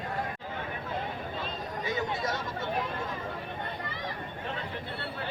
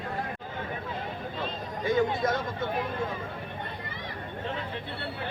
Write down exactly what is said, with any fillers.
एवढी जागा फक्त